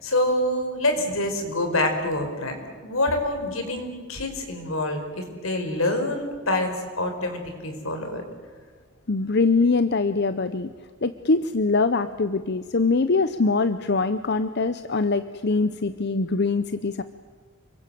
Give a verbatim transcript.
So let's just go back to our plan. What about getting kids involved? If they learn, parents automatically follow it. Brilliant idea, buddy. Like kids love activities, so maybe a small drawing contest on like clean city, green city, some-